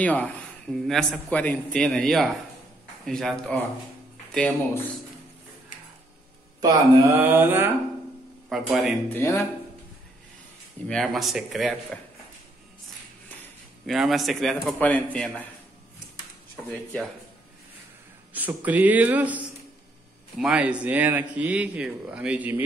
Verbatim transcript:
E, ó, nessa quarentena aí, ó, já, ó, temos banana para quarentena e minha arma secreta. Minha arma secreta para quarentena. Deixa eu ver aqui, ó. Sucrilhos, maisena aqui, a meio de mil.